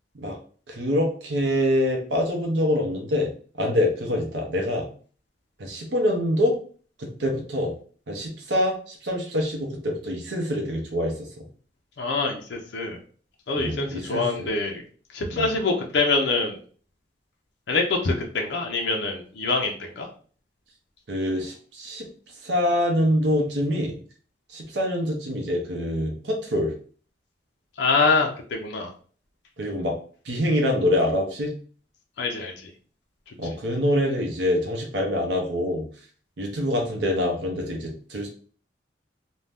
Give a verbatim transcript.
막 그렇게 빠져본 적은 없는데, 아, 근데 그건 있다. 내가 한 십오 년도 그때부터 한 십사, 십삼, 십사, 십오 그때부터 이센스를 되게 좋아했었어. 아, 이센스. 나도 음, 이센스 이센스. 좋아하는데, 십사, 음. 십오 그때면은, 에넥도트 그땐가? 아니면은, 이왕인 땐가? 그 십사 년도쯤이 십사 년도쯤 이제 그 컨트롤 아, 그때구나. 그리고 막 비행이란 노래 알아 혹시? 알지, 알지. 어, 좋지. 그 노래를 이제 정식 발매 안 하고 유튜브 같은 데나 그런 데서 이제 들,